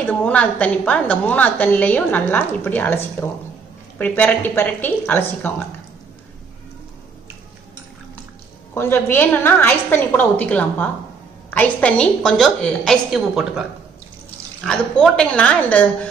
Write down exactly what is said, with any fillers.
இது மூணாவது தண்ணிப்பா. இந்த மூணாவது தண்ணிலையும் நல்லா இப்படி அலசிக்கிறோம். இப்படி பெரட்டி பெரட்டி அலசிக்கோங்க. கொஞ்சம் வேணும்னா ஐஸ் தண்ணி கூட ஊற்றிக்கலாம்ப்பா. ஐஸ் தண்ணி கொஞ்சம் ஐஸ் கியூப் போட்டுக்கலாம். அது போட்டிங்கன்னா இந்த